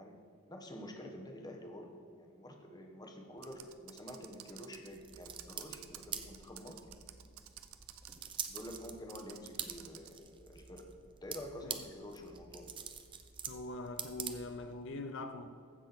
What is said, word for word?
نفس المشكله في النادي الاهلي برضه، يعني مارس- مارسيل كولر انا سمعت ان كيروش جاي، يعني كيروش مدرب منتخب مصر بيقول لك ممكن هو اللي يمسك ال- الفرقه. انت ايه رايك اصلا في كيروش والموضوع ده؟ هو كان لما جه يلعب